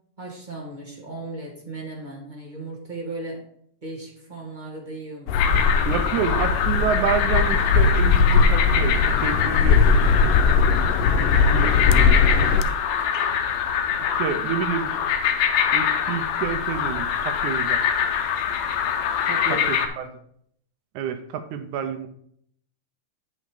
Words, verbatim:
haşlanmış, omlet, menemen, hani yumurtayı böyle değişik formlarda da yiyorum. Yapıyoruz. Aslında bazen işte ilgili katıyoruz. İşte ne bileyim, işte efendim, kapya biber. Kapya biber. Evet, kapya biberli.